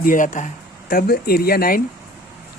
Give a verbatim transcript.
दिया जाता है, तब एरिया नाइन